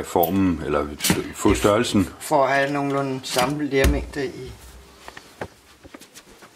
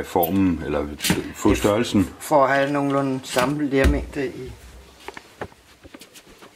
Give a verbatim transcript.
formen, eller få størrelsen. For at have nogenlunde samme lermængde i.